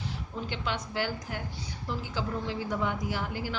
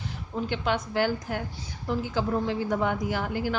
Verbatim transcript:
उनके पास वेल्थ है तो उनकी कब्रों में भी दबा दिया, लेकिन